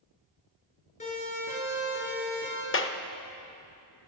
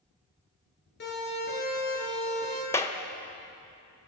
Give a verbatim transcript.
(no speech)